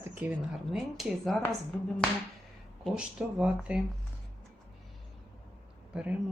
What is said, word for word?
Такий він гарненький. Зараз будемо коштувати. Беремо